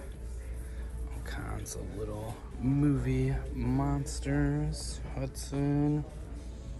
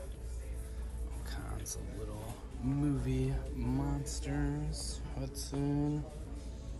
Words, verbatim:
All kinds of little movie monsters. Hudson.